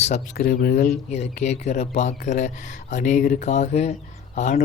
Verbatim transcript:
சப்ஸ்கிரைபர்கள் இதை கேட்குற பார்க்குற அநேகருக்காக ஆண்டு